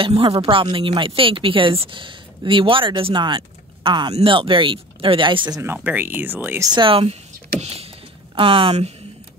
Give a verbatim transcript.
more of a problem than you might think, because the water does not um, melt very, or the ice doesn't melt very easily. So, um,